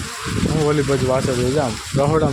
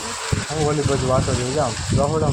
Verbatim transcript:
હું ઓલી બાજુ વાસળ જાઉં રહોડા